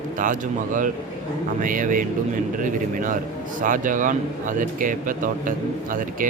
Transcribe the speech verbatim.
தாஜ்மஹால் அமைய வேண்டும் என்று விரும்பினார். ஷாஜகான் அதற்கேற்ப தோட்ட அதற்கே